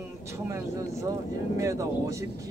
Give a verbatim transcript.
처음에서 일 미터 오십 키